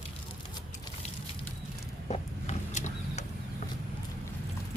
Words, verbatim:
(no speech)